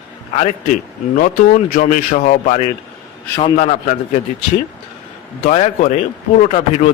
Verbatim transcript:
আরেকটি নতুন জমি সহ বাড়ির সন্ধান আপনাদেরকে দিচ্ছি। দয়া করে পুরোটা ভিডিও